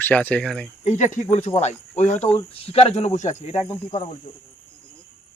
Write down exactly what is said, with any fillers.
বসে আছে এখানে। এইটা ঠিক বলেছো বলাই, ওই হয়তো ওই শিকারের জন্য বসে আছে, এটা একদম ঠিক কথা বলছো।